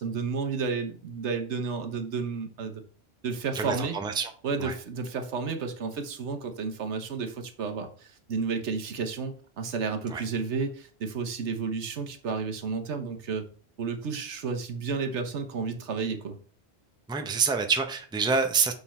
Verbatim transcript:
Ça me donne moins envie d'aller d'aller le donner en de de m ah de de le faire De le mettre en former. formation, Ouais, de le ouais. f de le faire former parce qu'en fait, souvent, quand tu as une formation, des fois, tu peux avoir des nouvelles qualifications, un salaire un peu Ouais. plus élevé, des fois aussi l'évolution qui peut arriver sur le long terme donc heu, pour le coup, je choisis bien les personnes qui ont envie de travailler, quoi. Ouais, bah, c'est ça, bah, tu vois, déjà ça